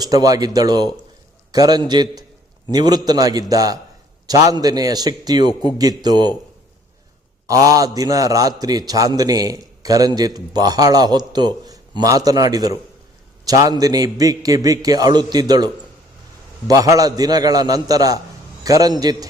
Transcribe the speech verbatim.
ಇಷ್ಟವಾಗಿದ್ದಳೋ ಕರಂಜಿತ್ ನಿವೃತ್ತನಾಗಿದ್ದ. ಚಾಂದನೆಯ ಶಕ್ತಿಯು ಕುಗ್ಗಿತ್ತು. ಆ ದಿನ ರಾತ್ರಿ ಚಾಂದನಿ ಕರಂಜಿತ್ ಬಹಳ ಹೊತ್ತು ಮಾತನಾಡಿದರು. ಚಾಂದಿನಿ ಬಿಕ್ಕಿ ಬಿಕ್ಕಿ ಅಳುತ್ತಿದ್ದಳು. ಬಹಳ ದಿನಗಳ ನಂತರ ಕರಂಜಿತ್